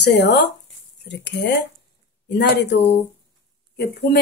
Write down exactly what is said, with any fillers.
보세요. 이렇게 이날이도 봄에